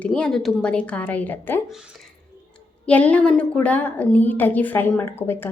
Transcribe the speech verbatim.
ಅದು ತುಂಬಾ ಖಾರ ಇರುತ್ತೆ. ಎಲ್ಲವನ್ನು ಕೂಡ ನೀಟಾಗಿ ಫ್ರೈ ಮಾಡ್ಕೋಬೇಕಾಗುತ್ತೆ.